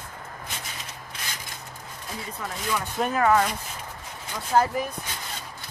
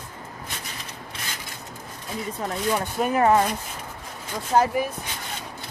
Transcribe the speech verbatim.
And you just wanna you wanna swing your arms, go sideways,